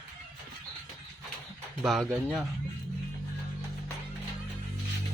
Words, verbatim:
bagan niya.